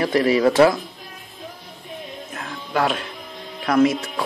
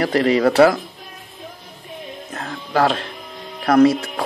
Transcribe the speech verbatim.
Jadi baca dar kami